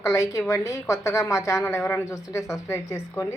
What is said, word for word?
ఒక లైక్ ఇవ్వండి. కొత్తగా మా ఛానల్ ఎవరైనా చూస్తుంటే సబ్స్క్రైబ్ చేసుకోండి.